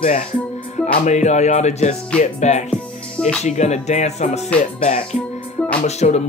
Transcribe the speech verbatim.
that. I'ma need all y'all to just get back. If she gonna dance, I'ma sit back. I'ma show the